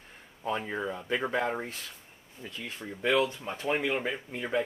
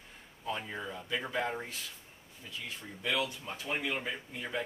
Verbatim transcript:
on your uh, bigger batteries. It's used for your builds. My twenty millimeter